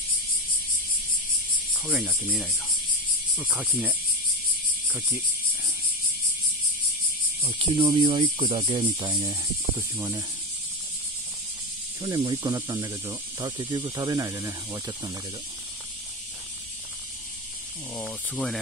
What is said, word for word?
影になって見えないか。柿ね。柿。秋の実はいっこだけみたいね。今年もね。去年もいっこなったんだけど、結局食べないでね、終わっちゃったんだけど。おー、すごいね。